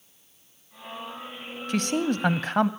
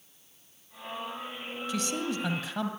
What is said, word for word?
She seems uncom